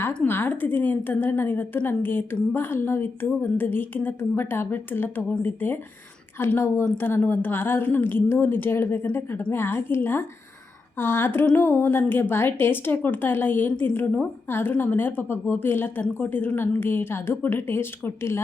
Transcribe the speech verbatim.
ಯಾಕೆ ಮಾಡ್ತಿದ್ದೀನಿ ಅಂತಂದರೆ ನಾನಿವತ್ತು ನನಗೆ ತುಂಬ ಹಲ್ಲುನೋವಿತ್ತು. ಒಂದು ವೀಕಿಂದ ತುಂಬ ಟ್ಯಾಬ್ಲೆಟ್ಸ್ ಎಲ್ಲ ತೊಗೊಂಡಿದ್ದೆ ಹಲ್ಲುನೋವು ಅಂತ. ನಾನು ಒಂದು ವಾರ ಆದರೂ ನನಗೆ ಇನ್ನೂ ನಿಜ ಹೇಳಬೇಕಂದ್ರೆ ಕಡಿಮೆ ಆಗಿಲ್ಲ. ಆದ್ರೂ ನನಗೆ ಬಾಯಿ ಟೇಸ್ಟೇ ಕೊಡ್ತಾಯಿಲ್ಲ ಏನು ತಿಂದ್ರೂ. ಆದರೂ ನಮ್ಮ ಮನೆಯವ್ರ ಪಾಪ ಗೋಬಿ ಎಲ್ಲ ತಂದುಕೊಟ್ಟಿದ್ರು, ನನಗೆ ಅದು ಕೂಡ ಟೇಸ್ಟ್ ಕೊಟ್ಟಿಲ್ಲ.